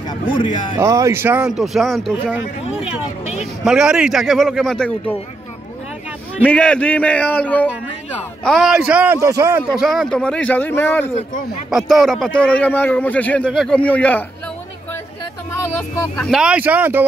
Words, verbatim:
Capurria. Ay, santo, santo, santo. Margarita, ¿qué fue lo que más te gustó? Miguel, dime algo. Ay, santo, santo, santo. Marisa, dime algo. Pastora, pastora, dígame algo. ¿Cómo se siente? ¿Qué comió ya? Lo único es que he tomado dos cocas. Ay, santo.